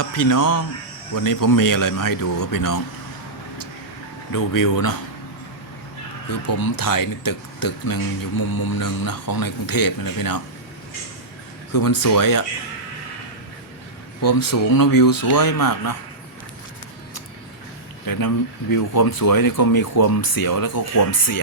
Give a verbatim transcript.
ครับพี่น้องวันนี้ผมมีอะไรมาให้ดูครับพี่น้องดูวิวเนาะคือผมถ่ายในตึกตึกหนึ่งอยู่มุมมุมหนึ่งนะของในกรุงเทพนี่แหละพี่น้องคือมันสวยอะความสูงนะวิวสวยมากนะแต่นั้นวิวความสวยนี่ก็มีความเสียวแล้วก็ความเสี่ยง